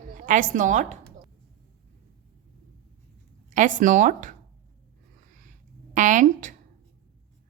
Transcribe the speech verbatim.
S naught, S naught, ant,